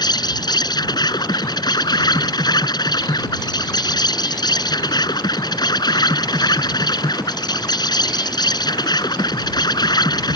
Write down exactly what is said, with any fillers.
(no speech)